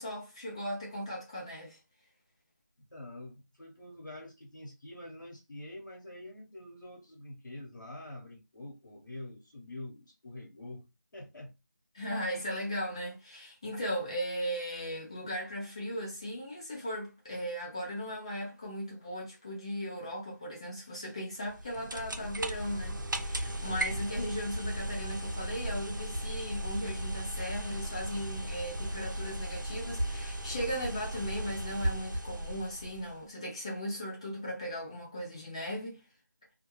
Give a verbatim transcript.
só chegou a ter contato com a neve? Então, eu fui para uns lugares que tinha esqui, mas não esquiei, mas aí a gente usou outros brinquedos lá, brincou, correu, subiu, escorregou. Ah, isso é legal, né? Então, é, lugar pra frio, assim, se for. É, agora não é uma época muito boa, tipo de Europa, por exemplo, se você pensar, porque ela tá, tá verão, né? Mas aqui a região de Santa Catarina que eu falei, a Urubici, Bom Jardim da Serra, eles fazem é, temperaturas negativas. Chega a nevar também, mas não é muito comum, assim, não. Você tem que ser muito sortudo pra pegar alguma coisa de neve.